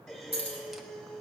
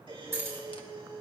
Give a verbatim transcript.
(no speech)